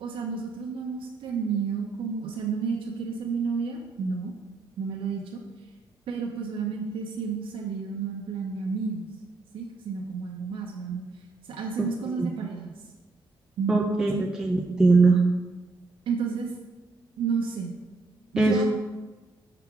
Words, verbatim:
O sea, nosotros no hemos tenido como, o sea, él no me ha dicho, ¿quieres ser mi novia? No, no me lo ha dicho, pero pues obviamente sí hemos salido no en plan de amigos, ¿sí? Sino como algo más, ¿no? O sea, hacemos Ok, cosas de parejas. ok, ok, entiendo. Entonces, no sé, Es, yo